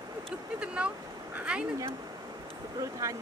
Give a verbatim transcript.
Cái tin đâu ai nữa rồi thành